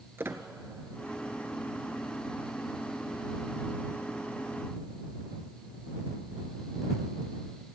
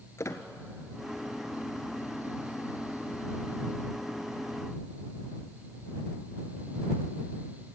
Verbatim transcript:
(no speech)